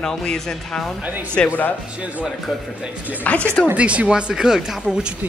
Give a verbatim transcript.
Naomi is in town. I think say what up. She doesn't want to cook for Thanksgiving. I just don't think she wants to cook. Topper, what you think?